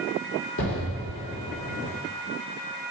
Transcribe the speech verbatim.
(no speech)